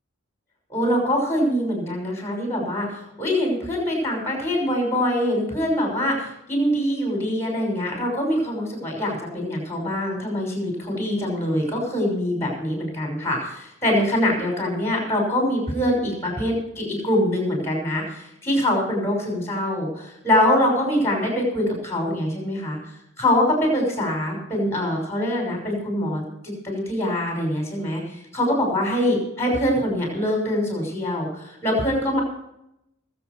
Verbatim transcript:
โอ้เราก็เคยมีเหมือนกันนะคะที่แบบว่าอุ๊ยเห็นเพื่อนไปต่างประเทศบ่อยๆเห็นเพื่อนแบบว่ากินดีอยู่ดีอะไรอย่างเงี้ยเราก็มีความรู้สึกว่าอยากจะเป็นอย่างเขาบ้างทำไมชีวิตเขาดีจังเลยก็เคยมีแบบนี้เหมือนกันค่ะแต่ในขณะเดียวกันเนี่ยเราก็มีเพื่อนอีกประเภทอีกอีกกลุ่มหนึ่งเหมือนกันนะที่เขาเป็นโรคซึมเศร้าแล้วเราก็มีการได้ไปคุยกับเขาอย่างเงี้ยใช่ไหมคะเขาก็ไปปรึกษาเป็นเอ่อเขาเรียกอะไรนะเป็นคุณหมอจิตวิทยาอะไรอย่างเงี้ยใช่ไหม เขาก็บอกว่าให้ให้เพื่อนคนเนี้ยเลิกเล่น social แล้วเพื่อนก็มา